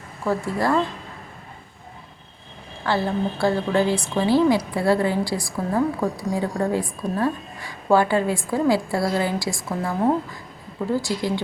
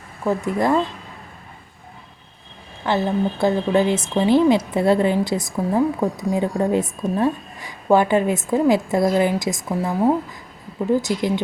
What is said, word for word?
కొద్దిగా అల్లం ముక్కలు కూడా వేసుకొని మెత్తగా గ్రైండ్ చేసుకుందాం. కొత్తిమీర కూడా వేసుకున్న వాటర్ వేసుకొని మెత్తగా గ్రైండ్ చేసుకుందాము. ఇప్పుడు చికెన్